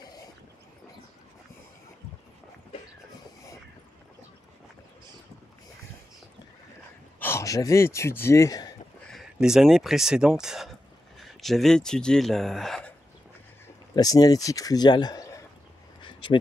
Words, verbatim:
Oh, j'avais étudié les années précédentes, j'avais étudié la, la signalétique fluviale.